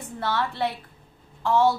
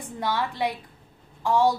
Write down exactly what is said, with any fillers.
It's not like all